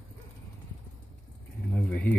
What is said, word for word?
And over here.